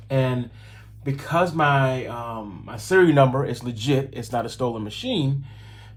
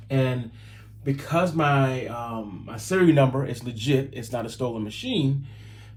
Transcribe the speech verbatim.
And because my um, my serial number is legit, it's not a stolen machine,